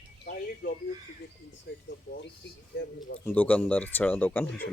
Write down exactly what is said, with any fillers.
দোকানদার ছাড়া দোকান।